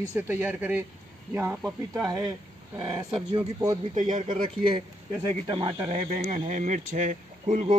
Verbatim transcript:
इससे तैयार करें। यहाँ पपीता है, सब्जियों की पौध भी तैयार कर रखी है, जैसे कि टमाटर है, बैंगन है, मिर्च है, फूल गोभी